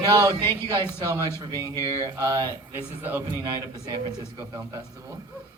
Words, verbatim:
Yo, thank you guys so much for being here. Uh, this is the opening night of the San Francisco Film Festival.